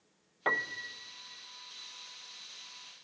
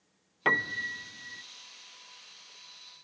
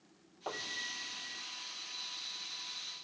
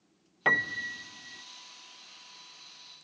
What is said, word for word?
(no speech)